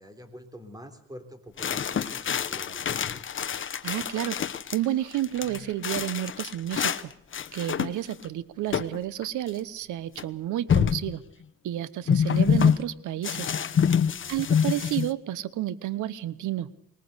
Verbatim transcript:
se haya vuelto más fuerte o popular durante la pandemia. Ah, claro. Un buen ejemplo es el Día de Muertos en México, que gracias a películas y redes sociales se ha hecho muy conocido y hasta se celebra en otros países. Algo parecido pasó con el tango argentino.